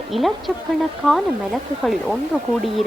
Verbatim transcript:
இலட்சக்கணக்கான மலக்குகள் ஒன்று கூடியிருந்த